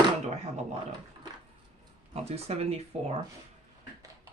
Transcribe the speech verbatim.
Which one do I have a lot of? I'll do seventy-four.